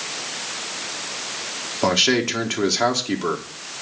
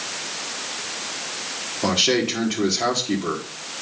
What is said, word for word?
O'Shea turned to his housekeeper.